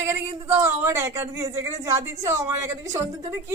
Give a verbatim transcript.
এখানে কিন্তু তাও আমার একার দিয়েছে, এখানে যা দিচ্ছ আমার একার দিয়েছে। সন্তুর জন্য কি